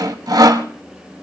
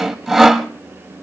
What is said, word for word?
(no speech)